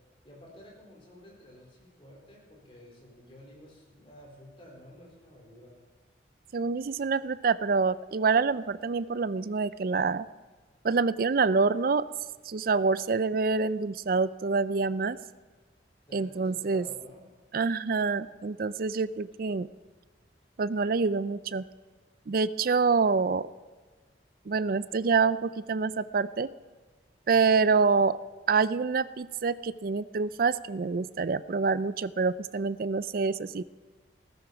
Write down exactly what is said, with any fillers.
Y aparte era como un sabor entre dulce y fuerte, porque según yo el higo es una fruta, ¿no? No es una verdura. Según yo sí es una fruta, pero igual a lo mejor también por lo mismo de que la, pues la metieron al horno, su sabor se ha de ver endulzado todavía más. Le dejó ese sabor, Entonces, ¿no? ajá, entonces yo creo que pues no le ayudó mucho. De hecho, bueno, esto ya un poquito más aparte, pero hay una pizza que tiene trufas que me gustaría probar mucho, pero justamente no sé eso sí.